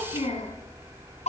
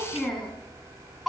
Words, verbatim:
Here.